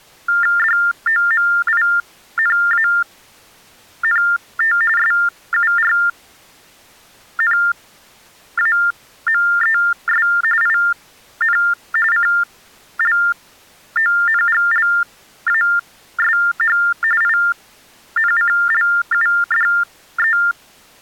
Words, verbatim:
(no speech)